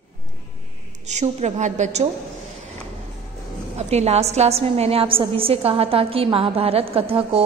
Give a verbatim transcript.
सुप्रभात बच्चों, अपनी लास्ट क्लास में मैंने आप सभी से कहा था कि महाभारत कथा को